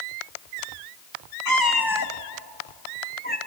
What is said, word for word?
(no speech)